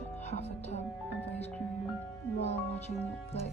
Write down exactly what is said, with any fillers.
half a tub of ice cream while watching Netflix.